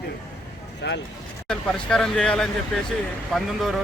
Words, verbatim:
పరిష్కారం చేయాలని చెప్పేసి పంతొమ్మిదో రోజు